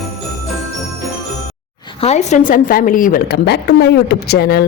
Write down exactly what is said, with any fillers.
Hi friends and family, welcome back to my YouTube channel.